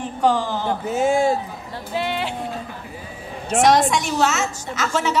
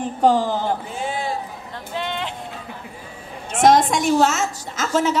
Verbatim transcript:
ko. So sa liwat, ako nag